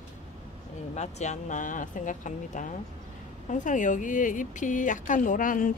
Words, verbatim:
예, 맞지 않나 생각합니다. 항상 여기에 잎이 약간 노란